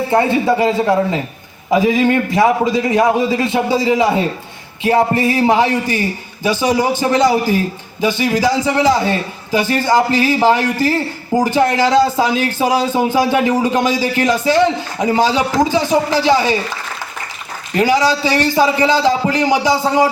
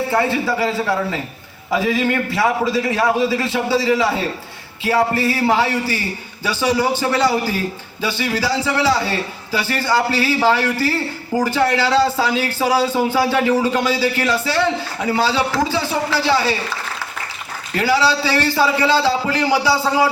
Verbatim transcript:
काय चिंता करायचं कारण नाही. अजयजी, मी ह्या पुढे देखील ह्या अगोदर देखील शब्द दिलेला आहे की आपली ही महायुती जसं लोकसभेला होती, जशी विधानसभेला आहे, तशीच आपली ही महायुती पुढच्या येणाऱ्या स्थानिक स्वराज्य संस्थांच्या निवडणुकांमध्ये देखील असेल. आणि माझं पुढचं स्वप्न जे आहे, येणाऱ्या तेवीस तारखेला दापोली मतदारसंघावर